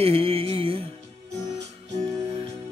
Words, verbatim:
me.